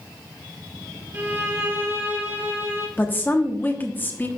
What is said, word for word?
But some wicked speak